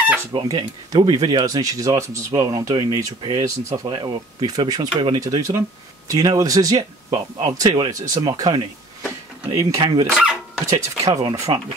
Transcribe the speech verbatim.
this is what I'm getting. There will be videos on each of these items as well when I'm doing these repairs and stuff like that, or refurbishments, whatever I need to do to them. Do you know what this is yet? Well, I'll tell you what it is. It's a Marconi. And it even came with its protective cover on the front, which